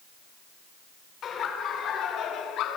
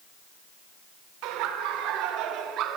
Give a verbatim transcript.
(no speech)